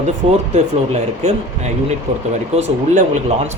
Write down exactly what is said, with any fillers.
வந்து ஃபோர்த்து ஃப்ளோரில் இருக்குது யூனிட் பொறுத்த வரைக்கும். ஸோ உள்ளே உங்களுக்கு லான்ச்